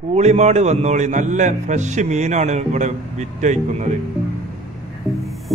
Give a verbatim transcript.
പൂളിമാട് വന്നോളി, നല്ല ഫ്രഷ് മീനാണ് ഇവിടെ വിറ്റഴിക്കുന്നത്.